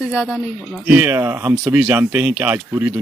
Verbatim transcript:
से ज्यादा नहीं होना। ये हम सभी जानते हैं कि आज पूरी